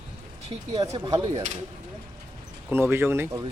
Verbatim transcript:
ঠিকই আছে, ভালোই আছে, কোনো অভিযোগ নেই।